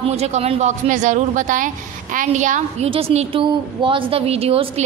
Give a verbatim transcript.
मुझे comment box में ज़रूर बताएं। एंड या you just need to watch the videos